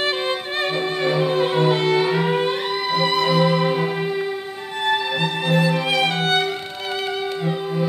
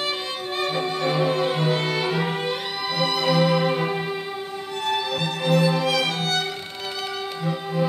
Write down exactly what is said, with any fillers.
(no speech)